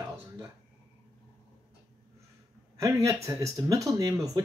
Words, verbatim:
Henrietta is the middle name of which